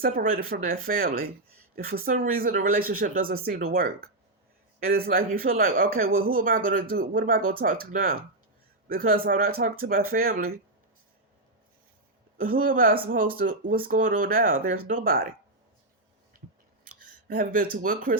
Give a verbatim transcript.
separated from their family, and for some reason the relationship doesn't seem to work. And it's like you feel like, okay, well, who am I going to do? What am I going to talk to now? Because I'm not talking to my family. Who am I supposed to, what's going on now? There's nobody. I haven't been to one Christmas